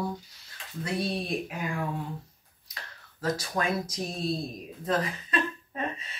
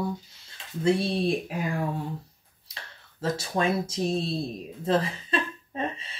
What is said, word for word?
the um the twenty the